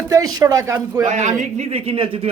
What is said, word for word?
তেইশশো টাকা আমি কই আমি নিজে কিনেছি।